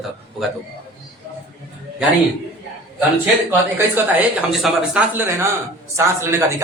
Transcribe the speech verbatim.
होगा तो यानी अनुच्छेद इक्कीस कहता है कि हम जिस समय सांस ले रहे हैं ना, सांस लेने का अधिकार